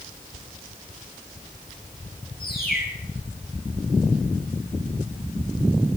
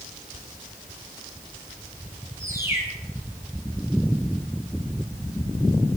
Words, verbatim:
(no speech)